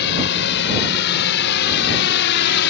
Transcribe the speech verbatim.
(no speech)